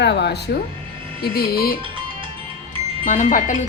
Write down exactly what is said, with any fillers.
Wash. ఇది మనం బట్టలు